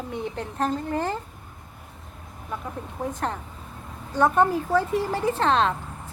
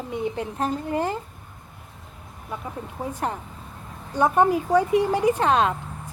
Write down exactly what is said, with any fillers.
มีเป็นแท่งเล็กๆแล้วก็เป็นกล้วยฉาบแล้วก็มีกล้วยที่ไม่ได้ฉาบ